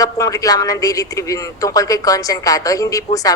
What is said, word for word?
pong reklamo ng Daily Tribune tungkol kay Consen Cato, hindi po sa